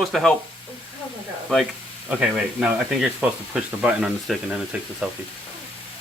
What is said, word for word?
Supposed to help. Oh my God. Like, okay, wait. No, I think you're supposed to push the button on the stick and then it takes the selfie.